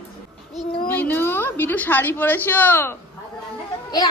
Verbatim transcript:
Binu Binu sari পরেছো?